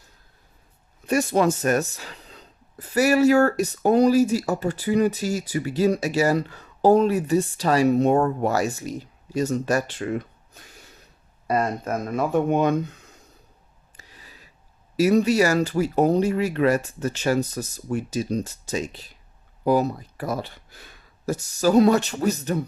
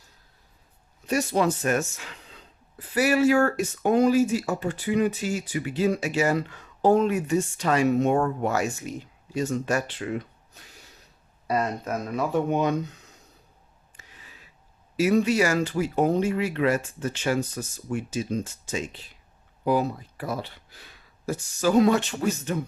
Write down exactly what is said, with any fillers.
This one says, failure is only the opportunity to begin again, only this time more wisely. Isn't that true? And then another one. In the end, we only regret the chances we didn't take. Oh my God, that's so much wisdom.